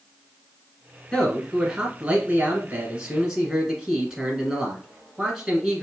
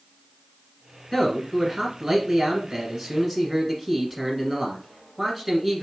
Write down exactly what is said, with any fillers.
Toad, who had hopped lightly out of bed as soon as he heard the key turned in the lock, watched him eagerly.